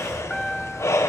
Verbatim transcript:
(no speech)